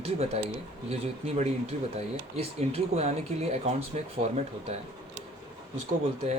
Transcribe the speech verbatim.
entry बताइए, ये जो इतनी बड़ी एंट्री बताइए, इस एंट्री को बनाने के लिए अकाउंट्स में एक फॉर्मेट होता है, उसको बोलते हैं